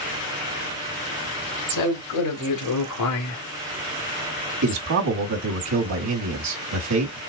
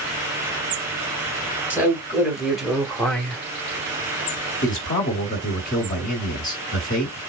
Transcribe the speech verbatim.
So good of you to inquire. It is probable that they were killed by Indians, a fate